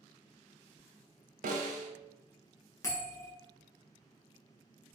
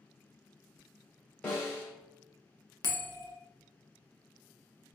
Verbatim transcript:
(no speech)